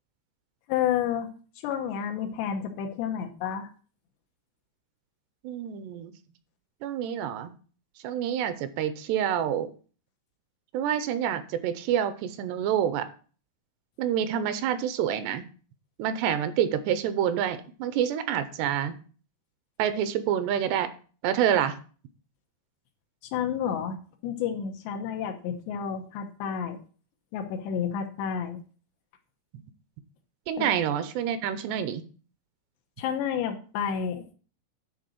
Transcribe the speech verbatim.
เธอช่วงเนี้ยมีแผนจะไปเที่ยวไหนปะอืมช่วงนี้เหรอช่วงนี้อยากจะไปเที่ยวเพราะว่าฉันอยากจะไปเที่ยวพิษณุโลกอ่ะมันมีธรรมชาติที่สวยนะมาแถมมันติดกับเพชรบูรณ์ด้วยบางทีฉันอาจจะไปเพชรบูรณ์ด้วยก็ได้แล้วเธอล่ะฉันเหรอจริงๆฉันน่ะอยากไปเที่ยวภาคใต้อยากไปทะเลภาคใต้ที่ไหนเหรอช่วยแนะนำฉันหน่อยดิฉันน่ะอยากไป